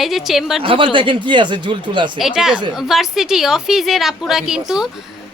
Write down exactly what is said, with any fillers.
এই যে চেম্বার আবার দেখেন কি আছে ঝুল টুল আছে, এটা ভার্সিটি অফিসের আপুরা কিন্তু